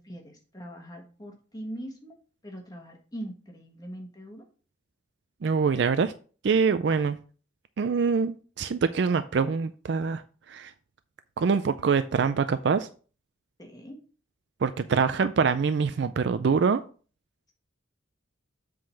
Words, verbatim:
prefieres? ¿Trabajar por ti mismo, pero trabajar increíblemente duro? Uy, la verdad es que, bueno, mm, siento que es una pregunta con un poco de trampa capaz, Sí. porque trabajar para mí mismo, pero duro,